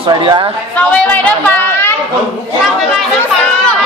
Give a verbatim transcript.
สวัสดีครับสวัสดีเด้อปานทำไปไปเด้อปาน